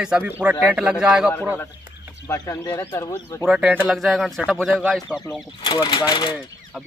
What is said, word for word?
अभी पूरा टेंट लग जाएगा, पूरा बचन दे रहे तरबूज, पूरा टेंट लग जाएगा, सेटअप हो जाएगा गाइस। तो आप लोगों को पूरा दिखाएंगे।